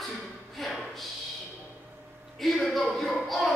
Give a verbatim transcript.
to perish. Even though you're on